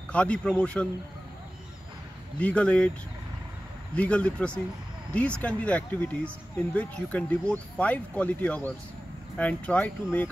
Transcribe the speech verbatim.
khadi promotion, legal aid, legal literacy. These can be the activities in which you can devote five quality hours and try to make